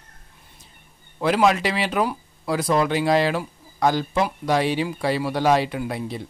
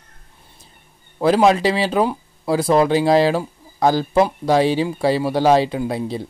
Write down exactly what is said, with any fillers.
ഒരു മൾട്ടിമീറ്ററും ഒരു സോൾഡറിംഗ് അയണും അല്പം ധൈര്യം കൈമുതലായിട്ടുണ്ടെങ്കിൽ